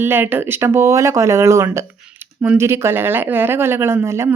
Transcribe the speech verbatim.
നല്ലതായിട്ട് ഇഷ്ടംപോലെ കൊലകളും ഉണ്ട്. മുന്തിരി കൊലകളെ, വേറെ കൊലകളൊന്നുമല്ല.